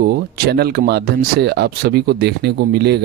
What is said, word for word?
तो चैनल के माध्यम से आप सभी को देखने को मिलेगा।